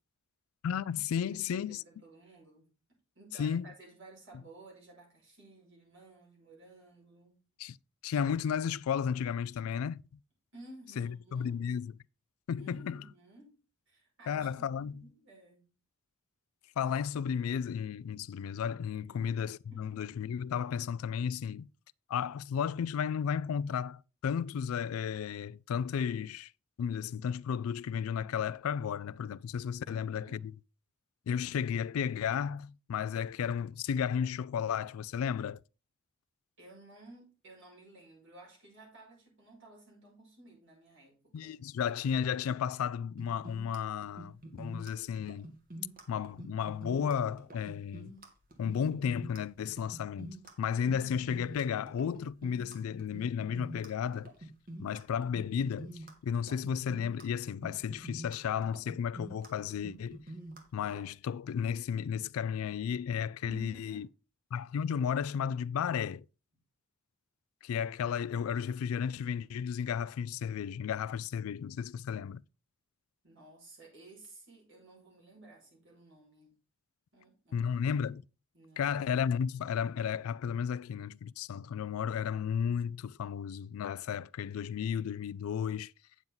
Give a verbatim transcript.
Ah, sim, sim, Tem para todo mundo. Então, ele sim. fazia de vários sabores, de abacaxi, de limão, de morango. Ti- Tinha muito nas escolas antigamente também, né? Servia de Uhum, sobremesa. uhum. Aí Cara, tinha. falar, É. falar em sobremesa, em, em sobremesa, olha, em comidas do ano dois mil, eu tava pensando também, assim, a, lógico que a gente vai, não vai encontrar tantos, é, é, tantas, vamos dizer assim, tantos produtos que vendiam naquela época agora, né? Por exemplo, não sei se você lembra Uhum. daquele, eu cheguei a pegar, mas é que era um cigarrinho de chocolate, você lembra? Eu não, eu não me lembro. Eu acho que já tava, tipo, não tava sendo tão consumido na minha época. Isso, já tinha, já tinha passado uma, uma, vamos dizer assim, uma, uma boa, é, um bom tempo, né, desse lançamento. Mas ainda assim eu cheguei a pegar outra comida assim, de- de- na mesma pegada, mas para bebida, eu não sei se você lembra, e assim, vai ser difícil achar, não sei como é que eu vou fazer, mas tô nesse, nesse caminho aí, é aquele, aqui onde eu moro é chamado de baré, que é aquela, eu, eram os refrigerantes vendidos em garrafinhas de cerveja, em garrafas de cerveja, não sei se você lembra. Nossa, esse eu não vou me lembrar, assim, pelo nome. Hum, Não hum. lembra? Cara, Não. era muito, fa- era, era, ah, pelo menos aqui, né, no Espírito Santo, onde eu moro, era muito famoso nessa época de dois mil, dois mil e dois.